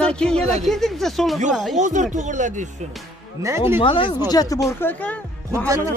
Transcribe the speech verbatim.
Yana keldingizda solib. Yo'q, hozir to'g'riladingiz shuni. Ne bileyim? Hujjati bor-ku aka. Hujjati